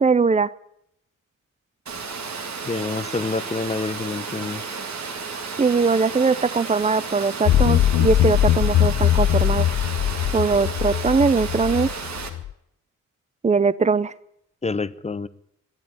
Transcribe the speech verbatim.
Célula. Bien, una célula tiene mayores dimensiones. Sí, digo, la célula está conformada por los átomos, y es que los átomos solo están conformados por los protones, neutrones y electrones. Electrones.